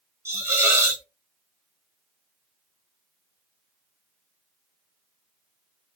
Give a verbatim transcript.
(no speech)